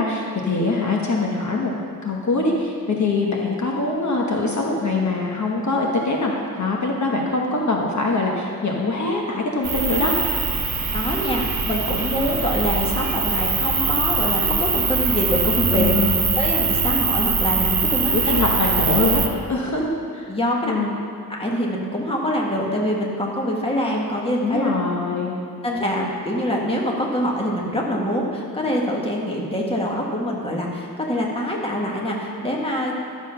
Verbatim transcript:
Vậy thì á hả, cho mình hỏi một câu cuối đi, vậy thì bạn có muốn, ơ, thử sống một ngày mà hông có internet hông? Đó, cái lúc đó bạn không có cần phải, gọi là, nhận quá tải cái thông tin nữa đó. Có nha, mình cũng muốn, gọi là, sống một ngày không có, gọi là, không có thông tin gì về công việc Ừm. với mạng xã hội hoặc là những cái tin tức Kiểu, thanh lọc toàn bộ luôn á. Do cái đặt Ừm. tại thì mình cũng hông có làm được, tại vì mình còn công việc phải làm, còn gia đình Đúng phải lo. rồi. Nên là, kiểu như là, nếu mà có cơ hội thì mình rất là muốn có thể thử trải nghiệm để cho đầu óc của mình, gọi là, có thể là tái tạo lại nè, để mà